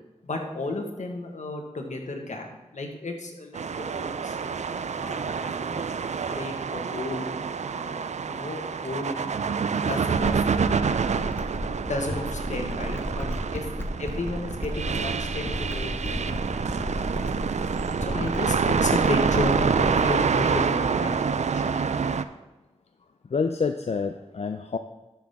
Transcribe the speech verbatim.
but all of them uh, together can. Like it's uh, like it's it's take the whole whole whole dozen of step, right? But if everyone is getting one step today, so in this it's a great job you have been doing. Well said, sir. And